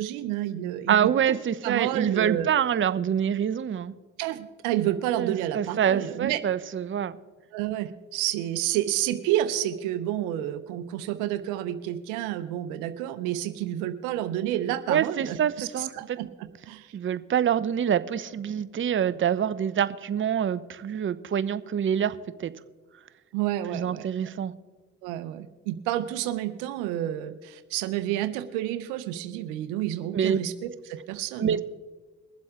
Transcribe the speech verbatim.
Misogynes, hein, ils, heu, ils Ah ouais, c'est ça, parole, ils veulent heu pas, hein, leur donner raison, hein. Ah, ils veulent pas leur Ouais, donner la ça ça parole, ça mais ça se voit. ouais, ouais, c'est c'est c'est pire, c'est que bon, heu, qu'on qu'on soit pas d'accord avec quelqu'un, heu, bon, bah, d'accord, mais c'est qu'ils veulent pas leur donner la Ouais, parole, c'est ça, c'est c'est ça. ça. En fait, ils veulent pas leur donner la possibilité, heu, d'avoir des arguments, heu, plus, heu, poignants que les leurs peut-être, Ouais, plus ouais, ouais. intéressants. Ouais, ouais. Ils parlent tous en même temps, heu, ça m'avait interpellée une fois, je me suis dit: «Beh, dis donc, ils ont aucun Mais respect pour cette personne, mais hein».